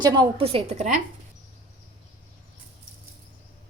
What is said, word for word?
கொஞ்சமாக உப்பு சேர்த்துக்கிறேன்.